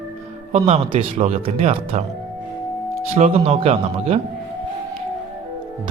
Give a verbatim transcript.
ഒന്നാമത്തെ ശ്ലോകത്തിൻ്റെ അർത്ഥം. ശ്ലോകം നോക്കാം നമുക്ക്.